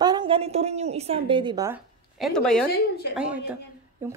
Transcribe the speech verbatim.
Parang ganito rin yung isa, be, di ba? Ito ba yun? Ay, ito. Yung